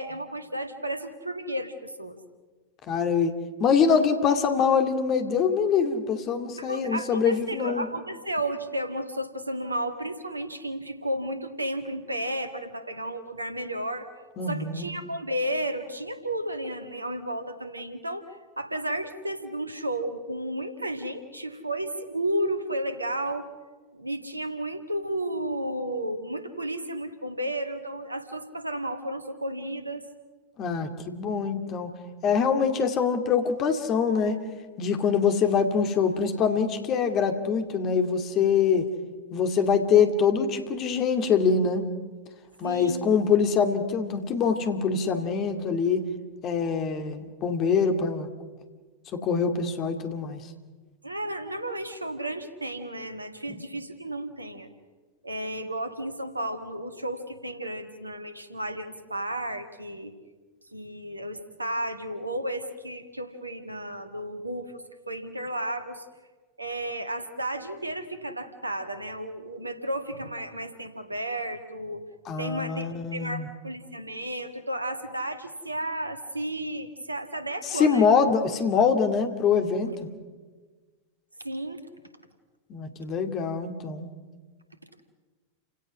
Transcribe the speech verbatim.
é uma quantidade que parece um formigueiro de pessoas. Cara, eu... imagina alguém passa mal ali no meio, Deus me livre, o pessoal não sai, não sobrevive não. Aconteceu de ter algumas pessoas passando mal, principalmente quem ficou muito tempo em pé para tentar pegar um lugar melhor. Uhum. Só que tinha bombeiro, tinha tudo ali, ali ao em volta também. Então, apesar de ter sido um show com muita gente, foi seguro, foi legal. E tinha muito, muita polícia, muito bombeiro. Então, as pessoas que passaram mal foram socorridas. Ah, que bom, então. É, realmente essa é uma preocupação, né? De quando você vai para um show, principalmente que é gratuito, né? E você, você vai ter todo tipo de gente ali, né? Mas com um policiamento, então que bom que tinha um policiamento ali, é, bombeiro para socorrer o pessoal e tudo mais. É, normalmente show grande tem, né? É difícil que não tenha. É igual aqui em São Paulo, os shows que tem grandes, normalmente no Allianz Parque, que é o estádio, ou esse que, que eu fui na, no Rufus, que foi em Interlagos, é, a cidade inteira fica adaptada, né? O, o metrô fica mais, mais tempo aberto, ah. tem, mais, tem, tem maior policiamento, então a cidade se, a, se, se, se adequa. Se molda, né? se molda, né, para o evento. Sim. Ah, que legal, então.